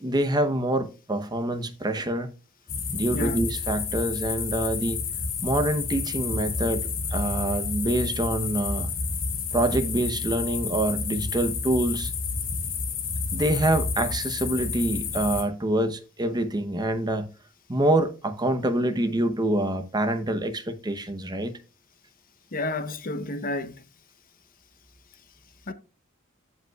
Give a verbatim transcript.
they have more performance pressure due to Yeah. these factors, and uh, the modern teaching method uh, based on uh, project based learning or digital tools, they have accessibility uh, towards everything, and uh, more accountability due to uh, parental expectations, right? Yeah, absolutely right. And